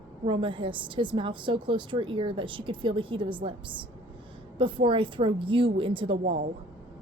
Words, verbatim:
Roma hissed, his mouth so close to her ear that she could feel the heat of his lips. "Before I throw you into the wall."